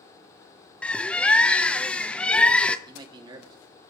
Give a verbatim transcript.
You might be nervous.